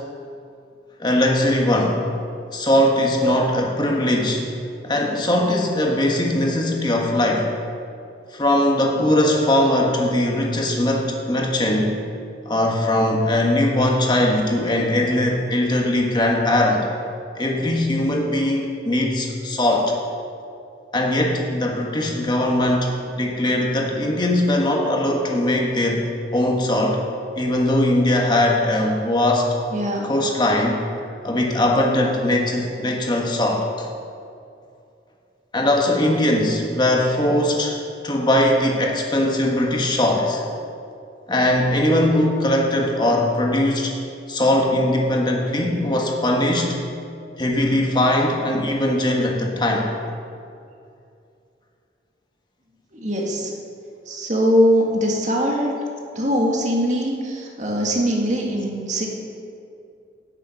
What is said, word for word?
a luxury one. Salt is not a privilege, and salt is a basic necessity of life. From the poorest farmer to the richest mer- merchant, or from a newborn child to an elder- elderly grandparent, every human being needs salt. And yet, the British government declared that Indians were not allowed to make their own salt, even though India had a vast Yeah. coastline with abundant nature, natural salt. And also, Indians were forced to buy the expensive British salts, and anyone who collected or produced salt independently was punished, heavily fined, and even jailed at the time. Yes. So the salt, though seemingly, uh, seemingly insig-